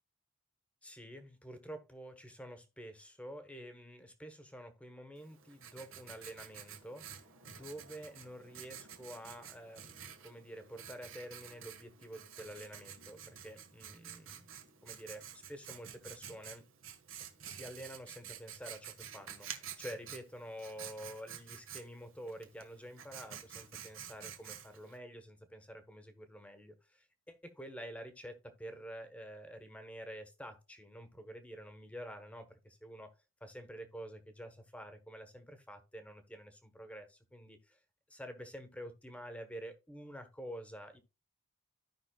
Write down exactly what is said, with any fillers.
Sì, purtroppo ci sono spesso, ehm, spesso sono quei momenti dopo un allenamento dove non riesco a, ehm, come dire, portare a termine l'obiettivo dell'allenamento, perché, mhmm, come dire, spesso molte persone si allenano senza pensare a ciò che fanno, cioè ripetono gli schemi motori che hanno già imparato senza pensare come farlo meglio, senza pensare a come eseguirlo meglio. E e quella è la ricetta per, ehm, rimanere statici, non progredire, non migliorare, no, perché se uno fa sempre le cose che già sa fare come le ha sempre fatte, non ottiene nessun progresso. Quindi sarebbe sempre ottimale avere una cosa i